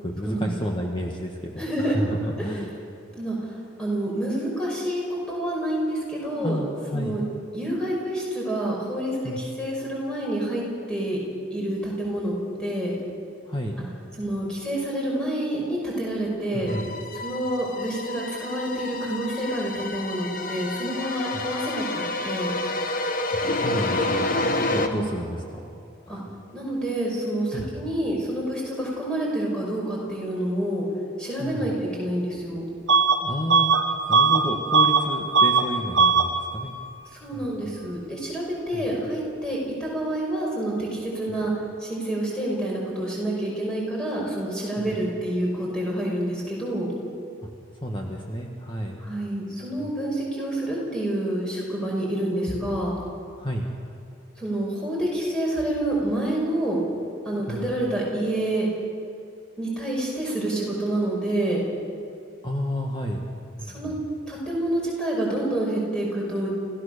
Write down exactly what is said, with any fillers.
これ難しそうなイメージですけど。ただあの難しいことはないんですけど、その有害物質が法律で規制する前に入っている建物って、はい、その規制される前に建てられて、その物質が使われている可能性がある建物ってそのまま壊さなくて、どうするんですか？あ、なのでその先にその物質が含まれているかどうかっていうのを調べないといけないんですよ。ああ、なるほど。法律でそういうのがあるんですかね。そうなんです。で、調べて入っていた場合はその適切な申請をしてみたいなことをしなきゃいけないから、その調べるっていう工程が入るんですけど、そうなんですね。はい。はい、その分析をするっていう職場にいるんですが、はい。その法で規制される前のあの建てられた家に対してする仕事なので、ああ、はい。その建物自体がどんどん減っていくと